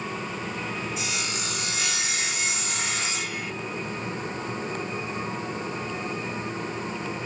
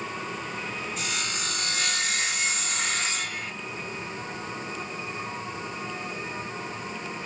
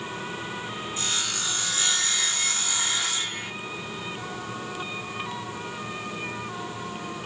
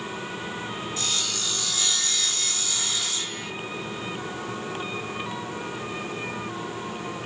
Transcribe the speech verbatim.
(no speech)